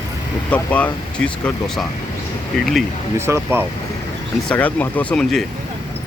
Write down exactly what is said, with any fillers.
उत्तप्पा, चीज cut dosa, idli, misal pav आणि सगळ्यात महत्त्वाचं म्हणजे